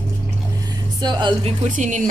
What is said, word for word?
So I'll be putting in